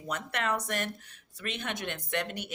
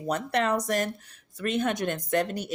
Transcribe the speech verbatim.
one thousand three hundred seventy-eight